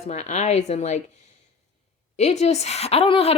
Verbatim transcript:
my eyes, and like, it just, I don't know how to